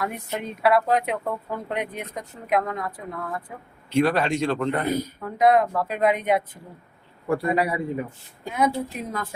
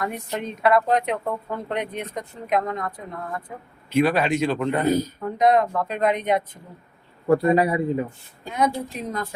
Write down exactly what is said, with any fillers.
আমি শরীর খারাপ আছে, ওকেও ফোন করে জিজ্ঞেস করছিলাম কেমন আছো না আছো। কিভাবে হারিয়েছিল ফোনটা? ফোনটা বাপের বাড়ি যাচ্ছিল। কতদিন আগে হারিয়েছিল? হ্যাঁ দু তিন মাস।